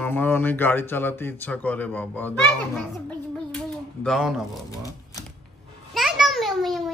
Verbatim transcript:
আমার অনেক গাড়ি চালাতে ইচ্ছা করে বাবা, দাও না দাও না বাবা।